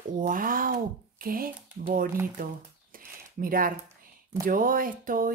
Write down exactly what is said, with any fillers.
¡Wow! ¡Qué bonito! Mirar, yo estoy